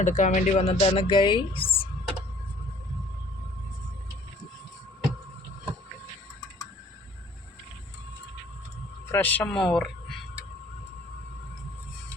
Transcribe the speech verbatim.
എടുക്കാൻ വേണ്ടി വന്നതാണ് ഗൈസ്. Fresh more